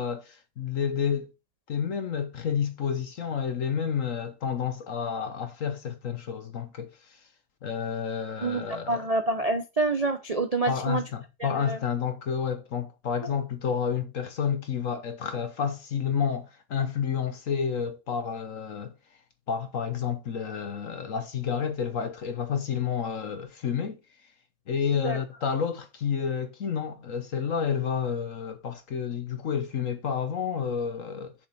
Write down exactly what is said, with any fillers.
les- des, des mêmes prédispositions et les mêmes euh, tendances à, à faire certaines choses. Donc, euh, Par, par instinct, genre, tu par automatiquement, tu instinct, par préfères. instinct. Donc, euh, ouais, donc, par exemple, tu auras une personne qui va être euh, facilement influencée euh, par, euh, par, par exemple, euh, la cigarette. Elle va être, elle va facilement euh, fumer. Et euh, D'accord. t'as l'autre qui, euh, qui non. Euh, celle-là, elle va, euh, parce que du coup, elle fumait pas avant. euh,